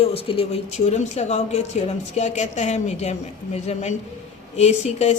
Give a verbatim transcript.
उसके लिए वही थ्योरम्स लगाओगे। थ्योरम्स क्या कहता है, मेजरमेंट ए सी का